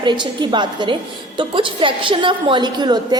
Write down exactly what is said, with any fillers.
temperature की बात करें तो कुछ फ्रैक्शन ऑफ मॉलिक्यूल होते हैं